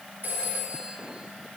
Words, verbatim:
(no speech)